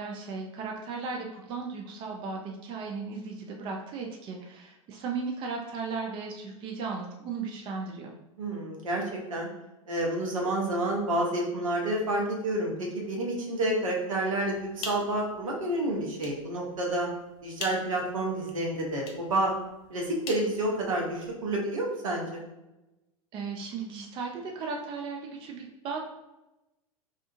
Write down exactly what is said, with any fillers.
şey, karakterlerle kurulan duygusal bağ ve hikâyenin izleyicide bıraktığı etki. E, samimi karakterler ve sürükleyici anlatım bunu güçlendiriyor. Hımm, gerçekten, eee, bunu zaman zaman bazı yapımlarda fark ediyorum. Peki benim için de karakterlerle duygusal bağ kurmak önemli bir şey. Bu noktada dijital platform dizilerinde de bu bağ klasik televizyon kadar güçlü kurulabiliyor mu sence? Eee, şimdi dijitalde de karakterlerle güçlü bir bağ